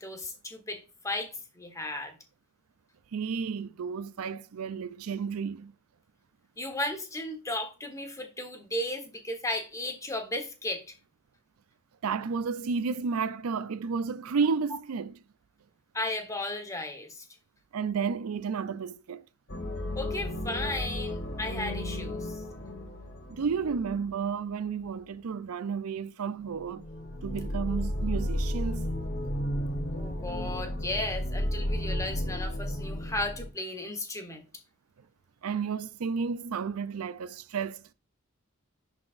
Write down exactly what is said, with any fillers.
those stupid fights we had. Hey, those fights were legendary. You once didn't talk to me for two days because I ate your biscuit. That was a serious matter. It was a cream biscuit. I apologized. And then ate another biscuit. Okay, fine. I had issues. Do you remember when we wanted to run away from home to become musicians? Oh god, yes, until we realized none of us knew how to play an instrument. And your singing sounded like a stressed